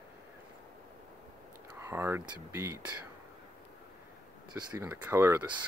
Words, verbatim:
hard to beat. Just even the color of the